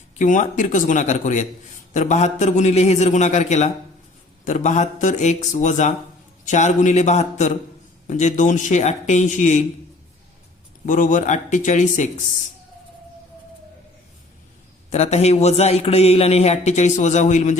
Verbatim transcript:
किंवा तिरकस गुणाकार करूयात. तर बहात्तर गुणिले हे जर गुणाकार केला तर बहात्तर एक्स वजा चार गुणिले बहात्तर म्हणजे दोनशे अठ्ठ्याऐंशी येईल बरोबर अठ्ठेचाळीस एक्स. तर आता हे वजा इकडे येईल आणि हे अठ्ठेचाळीस वजा होईल म्हणजे